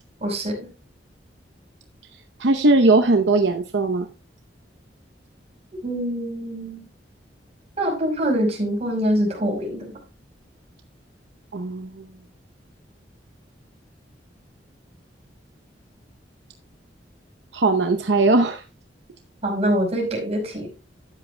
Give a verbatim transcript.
不是。它是有很多颜色吗？嗯，大部分的情况应该是透明的吧？哦，好难猜哦。好，那我再给个题，